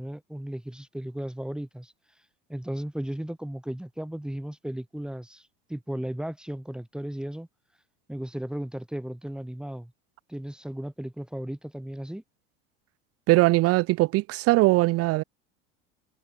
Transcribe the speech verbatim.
eh, un elegir sus películas favoritas. Entonces, pues yo siento como que ya que ambos dijimos películas tipo live action con actores y eso, me gustaría preguntarte de pronto en lo animado. ¿Tienes alguna película favorita también así? ¿Pero animada tipo Pixar o animada de...